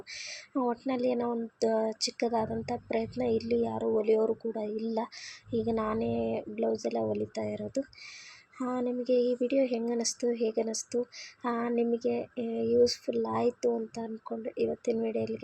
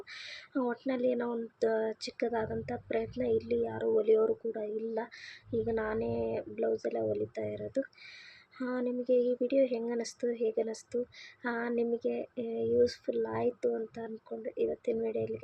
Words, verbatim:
ಒಟ್ಟಿನಲ್ಲಿ ಏನೋ ಒಂದು ಚಿಕ್ಕದಾದಂಥ ಪ್ರಯತ್ನ. ಇಲ್ಲಿ ಯಾರೂ ಹೊಲಿಯೋರು ಕೂಡ ಇಲ್ಲ, ಈಗ ನಾನೇ ಬ್ಲೌಸೆಲ್ಲ ಹೊಲಿತಾ ಇರೋದು. ನಿಮಗೆ ಈ ವಿಡಿಯೋ ಹೆಂಗೆ ಅನ್ನಿಸ್ತು ಹೇಗೆ ಅನ್ನಿಸ್ತು ನಿಮಗೆ ಯೂಸ್ಫುಲ್ ಆಯಿತು ಅಂತ ಅಂದ್ಕೊಂಡು ಇವತ್ತಿನ ವಿಡಿಯೋಲಿ